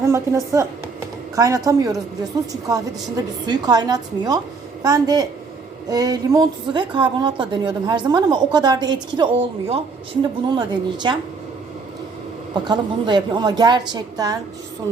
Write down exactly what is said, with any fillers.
Kahve makinesi kaynatamıyoruz biliyorsunuz. Çünkü kahve dışında bir suyu kaynatmıyor. Ben de e, limon tuzu ve karbonatla deniyordum her zaman ama o kadar da etkili olmuyor. Şimdi bununla deneyeceğim. Bakalım bunu da yapayım ama gerçekten şu